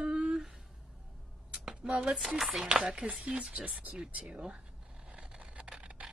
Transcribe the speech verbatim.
Um, well, let's do Santa, because he's just cute, too.